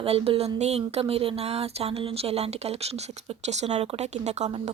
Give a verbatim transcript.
Available ఉంది. ఇంకా మీరు నా ఛానల్ నుంచి ఎలాంటి కలెక్షన్స్ ఎక్స్పెక్ట్ చేస్తున్నారో కూడా కింద కామెంట్